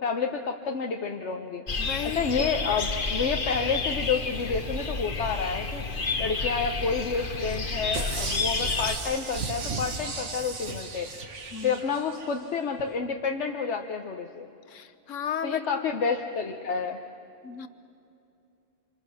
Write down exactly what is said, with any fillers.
Family पे कब तक मैं डिपेंड रहूँगी? अच्छा वही ये चीज़। अ, ये पहले से भी दोस्तों रिलेशन में तो होता आ रहा है कि लड़कियाँ या कोई भी स्टूडेंट है, अब वो अगर पार्ट टाइम करता है तो पार्ट टाइम करता है दो तीन घंटे, फिर अपना वो खुद से मतलब इंडिपेंडेंट हो जाते हैं थोड़े-से। हाँ, तो ये बट काफ़ी बेस्ट तरीका है।